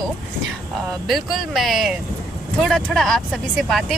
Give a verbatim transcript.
तो बिल्कुल मैं थोड़ा थोड़ा आप सभी से बातें